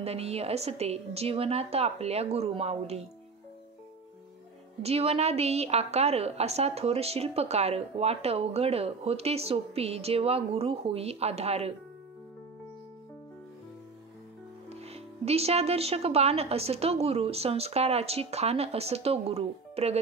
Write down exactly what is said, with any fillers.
वंदनीय असते जीवनात आपल्या गुरुमाऊली. जीवना देई आकार असा थोर शिल्पकार, वाट अवघड होते सोपी जेव्हा गुरु होई आधार. दिशादर्शक बाण असतो गुरु, संस्काराची खान असतो गुरु. प्रगती